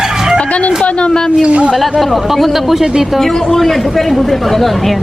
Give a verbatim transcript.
Pag ganun po, no, ma'am, yung balat, papunta po siya dito. Yung ulo niya, doon pero yung buto pa ganun. Ayun.